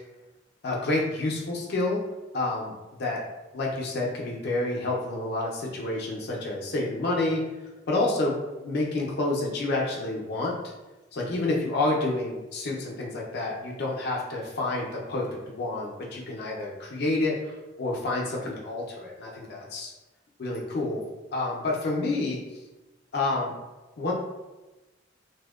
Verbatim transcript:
a great useful skill um, that, like you said, could be very helpful in a lot of situations, such as saving money, but also making clothes that you actually want. So, like, even if you are doing suits and things like that, you don't have to find the perfect one, but you can either create it or find something to alter it. And I think that's really cool. Um, but for me, um, one